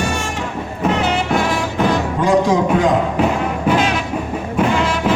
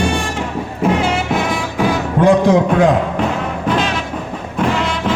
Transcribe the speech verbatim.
Rock up,